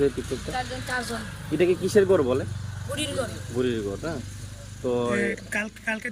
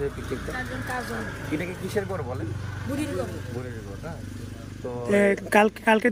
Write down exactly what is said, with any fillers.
এটাকে কিসের ঘর বলে? বুড়ির ঘর। বুড়ির ঘর না তো কালকে কালকে